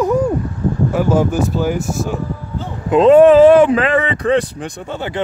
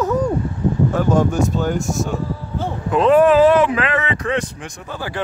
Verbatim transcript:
Woo-hoo! I love this place. So, oh, Merry Christmas! I thought that guy